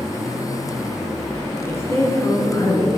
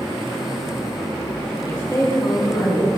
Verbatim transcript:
Stay